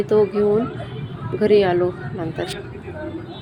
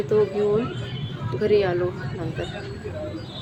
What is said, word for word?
तो घेऊन घरी आलो नंतर.